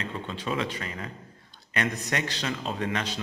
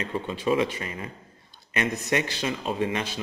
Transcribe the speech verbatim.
microcontroller trainer and the section of the National